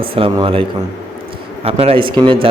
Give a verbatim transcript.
আসসালামু আলাইকুম। আপনারা স্ক্রিনে যা